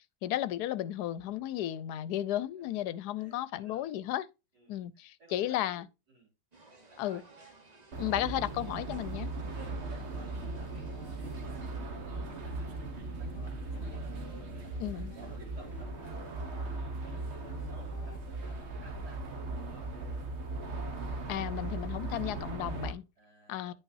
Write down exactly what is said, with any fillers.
Thì đó là việc rất là bình thường, hông có gì mà ghê gớm nên gia đình hông có phản đối gì hết. Ừm, Ừm, thế không chỉ biết là là ừm, bạn nói ừ, bạn. ừm, bạn có thể đặt câu hỏi cho mình nhé. Thế không biết là bạn có nghĩ là cái việc mà chia sẻ thông tin cá nhân với lại người xung quanh của bạn nó có là một cái Ừm. có một cái tầm quan trọng nào đó trong cái đời sống xã hội của bạn trong cái khoảng khá là dài? À, mình thì mình hổng tham gia cộng đồng bạn. À. À